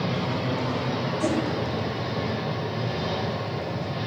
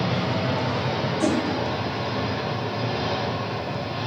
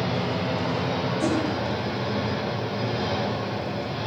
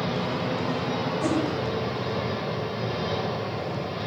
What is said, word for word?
(no speech)